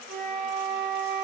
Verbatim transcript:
(no speech)